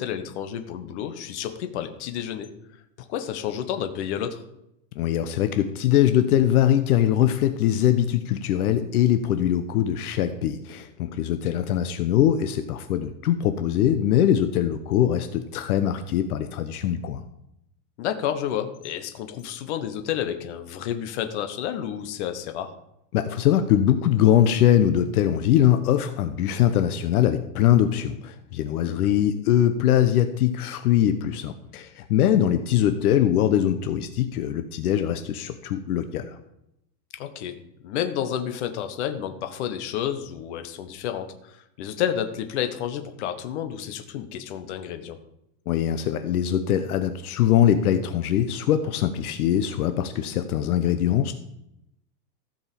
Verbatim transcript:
tel à l'étranger pour le boulot, je suis surpris par les petits déjeuners. Pourquoi ça change autant d'un pays à l'autre? Oui, alors c'est vrai que le petit-déj d'hôtel varie car il reflète les habitudes culturelles et les produits locaux de chaque pays. Donc les hôtels internationaux essaient parfois de tout proposer, mais les hôtels locaux restent très marqués par les traditions du coin. D'accord, je vois. Et est-ce qu'on trouve souvent des hôtels avec un vrai buffet international ou c'est assez rare? Il faut savoir que beaucoup de grandes chaînes ou d'hôtels en ville hein, offrent un buffet international avec plein d'options. Viennoiserie, œufs, plats asiatiques, fruits et plus, hein. Mais dans les petits hôtels ou hors des zones touristiques, euh, le petit-déj reste surtout local. Ok. Même dans un buffet international, il manque parfois des choses ou elles sont différentes. Les hôtels adaptent les plats étrangers pour plaire à tout le monde ou c'est surtout une question d'ingrédients? Oui, hein, c'est vrai. Les hôtels adaptent souvent les plats étrangers, soit pour simplifier, soit parce que certains ingrédients